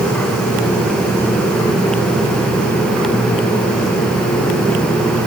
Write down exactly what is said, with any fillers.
(no speech)